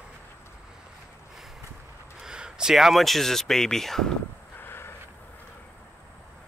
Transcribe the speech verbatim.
See, how much is this baby?